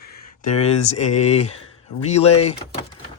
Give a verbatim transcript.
There is a relay